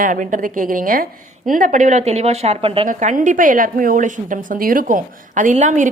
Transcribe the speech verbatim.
அப்படின்றது கேட்குறீங்க. இந்த படிவில் தெளிவாக ஷேர் பண்ணுறாங்க. கண்டிப்பாக எல்லாருக்குமே ஓவலேஷன் சிம்டம்ஸ் வந்து இருக்கும். அது இல்லாமல்